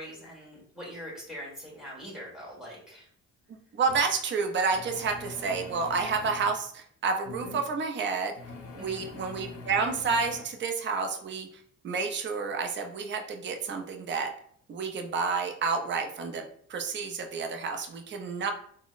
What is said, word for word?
and what you're experiencing now either, though. Like, Well, that's true, but I just have to say, well, I have a house, I have a roof over my head. We, when we downsized to this house, we made sure, I said, we have to get something that we can buy outright from the proceeds of the other house. We cannot